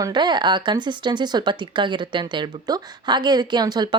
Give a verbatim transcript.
ಅಂದರೆ ಕನ್ಸಿಸ್ಟೆನ್ಸಿ ಸ್ವಲ್ಪ ತಿಕ್ಕಾಗಿರುತ್ತೆ ಅಂತ ಹೇಳ್ಬಿಟ್ಟು. ಹಾಗೆ ಇದಕ್ಕೆ ಒಂದು ಸ್ವಲ್ಪ